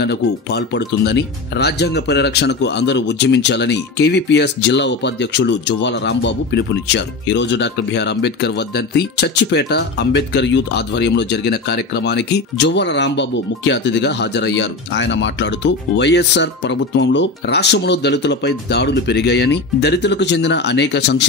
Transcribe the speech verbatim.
పాల్పడుతుందని, రాజ్యాంగ పరిరక్షణకు అందరూ ఉద్యమించాలని కేవీపీఎస్ జిల్లా ఉపాధ్యక్షులు జువ్వాల రాంబాబు పిలుపునిచ్చారు. ఈ రోజు డాక్టర్ బిఆర్ అంబేద్కర్ వర్ధంతి చచ్చిపేట అంబేద్కర్ యూత్ ఆధ్వర్యంలో జరిగిన కార్యక్రమానికి జువ్వాల రాంబాబు ముఖ్య అతిథిగా హాజరయ్యారు. ఆయన మాట్లాడుతూ వైఎస్ఆర్ ప్రభుత్వంలో రాష్ట్రంలో దళితులపై దాడులు పెరిగాయని, దళితులకు చెందిన అనేక సంక్షేమ